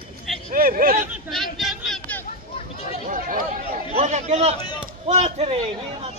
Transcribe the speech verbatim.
Hey, hey. What a get up. What a